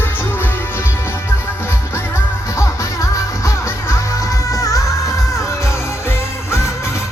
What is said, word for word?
(no speech)